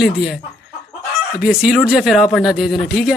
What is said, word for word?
दिया है। अब ये सील उठ जाए फिर आप अंडा दे देना, ठीक है।